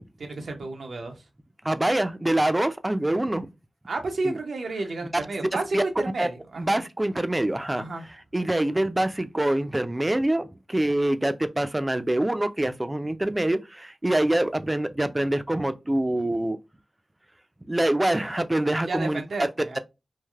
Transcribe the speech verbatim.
Tiene que ser B uno o B dos. Ah, vaya, de la dos al B uno. Ah, pues sí, yo creo que ahí habría llegado intermedio. Básico intermedio. Ajá. Básico intermedio, ajá. ajá. Y de ahí del básico intermedio, que ya te pasan al B uno, que ya sos un intermedio, y de ahí ya, aprend ya aprendes como tu... La igual, aprendes a comunicarte.